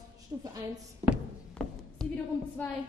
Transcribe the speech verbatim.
Stufe eins. Sie wiederum zwei.